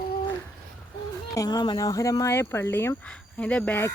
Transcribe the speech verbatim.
ഞങ്ങൾ മനോഹരമായ പള്ളിയും അതിൻ്റെ ബാക്ക്